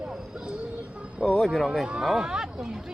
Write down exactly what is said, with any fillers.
โอ้ยพี่น้องเลยเอา